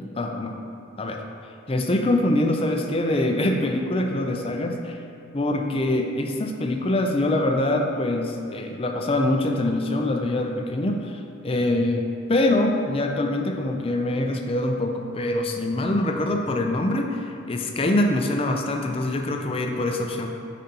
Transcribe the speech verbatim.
Ah, no. A ver. Me estoy confundiendo, ¿sabes qué? De, de película, creo, de sagas. Porque estas películas, yo la verdad, pues, eh, la pasaban mucho en televisión, las veía de pequeño. Eh, pero ya actualmente como que me he descuidado un poco. Pero si mal no recuerdo por el nombre, Skynet me suena bastante, entonces yo creo que voy a ir por esa opción.